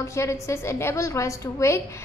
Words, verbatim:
Here it says enable REST to wake